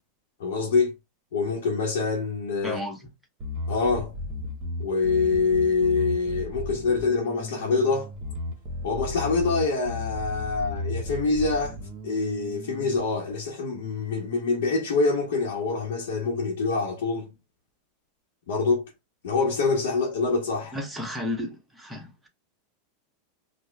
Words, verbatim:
فاهم قصدي؟ وممكن مثلا فاهم قصدي. اه وممكن سيناريو تاني لما معاه اسلحه بيضاء. هو اسلحه بيضاء يا يا في ميزه. إيه، في ميزه اه الاسلحه من من من بعيد شويه ممكن يعورها مثلا، ممكن يقتلوها على طول برضك لو هو بيستخدم سلاح الابيض صح. بس خل... خ...